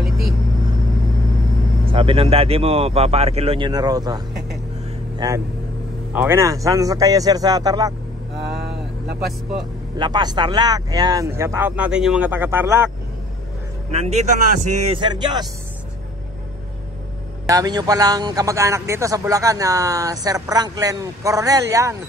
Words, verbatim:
Sabi ng daddy mo, papaarkilo niya na raw ito. Yan. Okay na. Saan sa kaya sir sa Tarlac? Uh, Lapas po. Lapas, Tarlac. Yan. Shout out natin yung mga taga Tarlac. Nandito na si Sir Diyos. Dami nyo palang kamag-anak dito sa Bulacan. Uh, Sir Franklin Coronel. Yan.